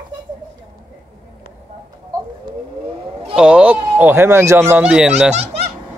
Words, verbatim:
Hop, o hemen canlandı yeniden.